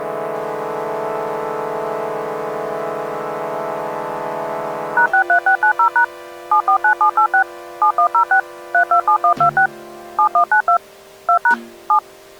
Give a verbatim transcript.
(no speech)